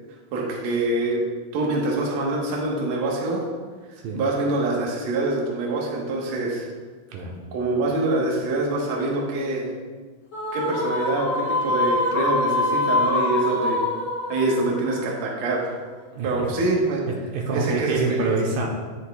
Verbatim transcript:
porque tú mientras vas avanzando en tu negocio, Sí, vas viendo las necesidades de tu negocio, entonces, claro. como vas viendo las necesidades, vas sabiendo qué, qué personalidad o qué tipo de empleo necesita, ¿no? Y es donde, ahí es donde tienes que atacar. Pero Es, sí, me- es- es como ese que que es es experiencia. improvisando.